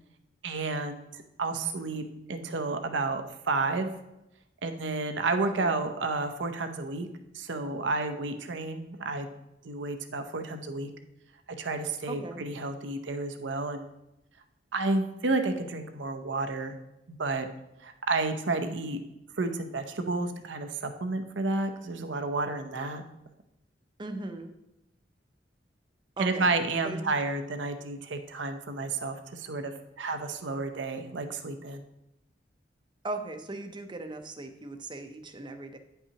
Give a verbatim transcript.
and I'll sleep until about five, and then I work out, uh, four times a week, so I weight train. I do weights about four times a week. I try to stay Okay. pretty healthy there as well, and I feel like I could drink more water, but I try to eat fruits and vegetables to kind of supplement for that, 'cause there's a lot of water in that. Mhm. And if I Okay, am and tired, then I do take time for myself to sort of have a slower day, like sleep in. Okay, so you do get enough sleep, you would say each and every day.